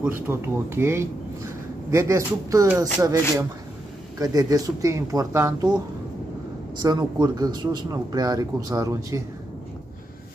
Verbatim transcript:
totul ok. De desubt să vedem că de desubt e importantul să nu curgă sus, nu prea are cum să arunce.